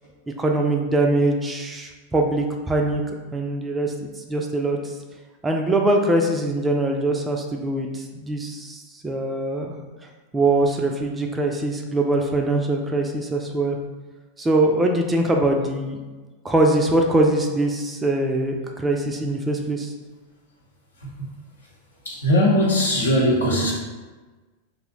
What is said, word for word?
economic damage, public panic, and the rest. It's just a lot. And global crisis in general just has to do with this uh, wars, refugee crisis, global financial crisis as well. So, what do you think about the causes? What causes this uh, crisis in the first place? Yeah, what's usually causes